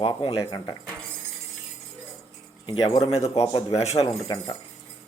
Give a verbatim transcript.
కోపం లేకంట, ఇంకెవరి మీద కోప ద్వేషాలు ఉండకంట,